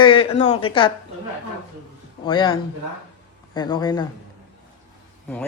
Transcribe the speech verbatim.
Eh, ano, kikat? O, yan. Ayan, okay na.